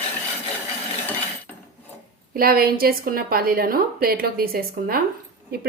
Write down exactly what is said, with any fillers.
ఇలా వేయించేసుకున్న పల్లీలను ప్లేట్లోకి తీసేసుకుందాం. ఇప్పుడు